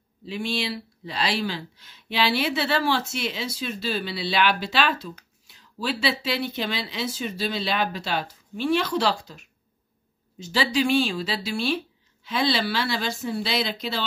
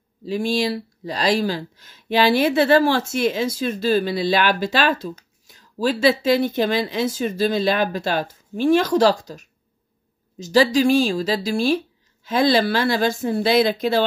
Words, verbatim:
لمين؟ لأيمن. يعني ادى ده مواتيه ان سور دو من اللعب بتاعته، وادى التاني كمان ان سور دو من اللعب بتاعته. مين ياخد اكتر؟ مش ده الدمي وده الدمي؟ هل لما انا برسم دايرة كده